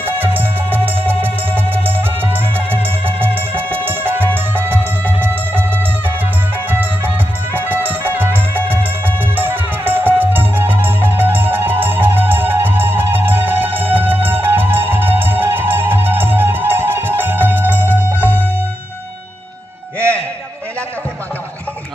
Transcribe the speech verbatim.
Yeah, elah kakek patah.